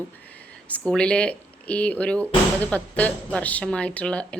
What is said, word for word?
സ്കൂളിലെ ഈ ഒരു ഒമ്പത് പത്ത് വർഷമായിട്ടുള്ള